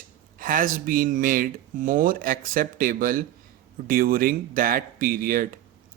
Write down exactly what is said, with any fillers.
has been made more acceptable during that period.